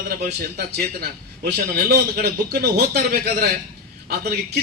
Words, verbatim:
ಭವಿಷ್ಯ ಎಂತ ಚೇತನ ಬಹುಶಃ ನಾನು ಎಲ್ಲೋ ಒಂದು ಕಡೆ ಬುಕ್ಕನ್ನು ಓದ್ತಾ ಇರ್ಬೇಕಾದ್ರೆ ಆತನಿಗೆ